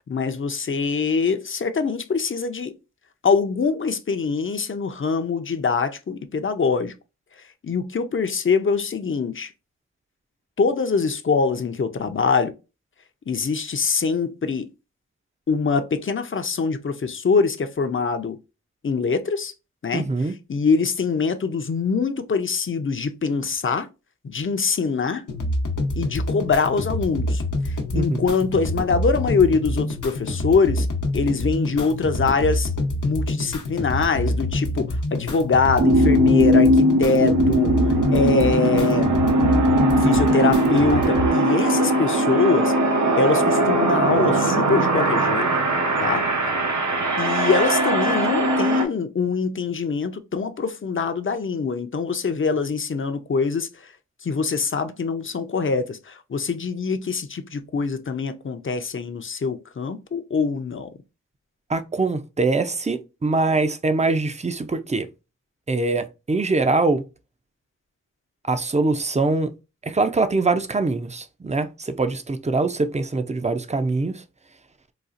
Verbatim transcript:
Mas você certamente precisa de alguma experiência no ramo didático e pedagógico. E o que eu percebo é o seguinte: todas as escolas em que eu trabalho, existe sempre uma pequena fração de professores que é formado em letras, né, Uhum. e eles têm métodos muito parecidos de pensar, de ensinar e de cobrar os alunos. Uhum. Enquanto a esmagadora maioria dos outros professores, eles vêm de outras áreas multidisciplinares, do tipo advogado, enfermeira, arquiteto, é, fisioterapeuta. E essas pessoas, elas costumam dar aula super de qualquer jeito, tá? E elas também não têm um entendimento tão aprofundado da língua. Então você vê elas ensinando coisas que você sabe que não são corretas. Você diria que esse tipo de coisa também acontece aí no seu campo ou não? Acontece, mas é mais difícil porque, é, em geral, a solução. É claro que ela tem vários caminhos, né? Você pode estruturar o seu pensamento de vários caminhos,